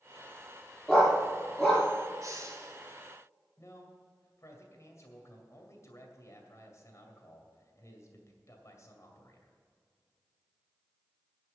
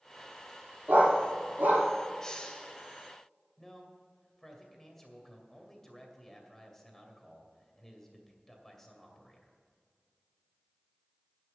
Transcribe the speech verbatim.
No, for I think an answer will come only directly after I have sent out a call and it has been picked up by some operator.